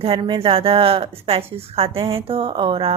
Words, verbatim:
घर में ज़्यादा स्पाइसेस खाते हैं तो और आप